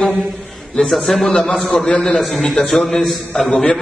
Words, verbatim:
Les hacemos la más cordial de las invitaciones al gobierno